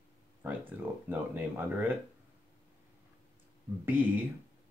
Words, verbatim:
write the note name under it. B,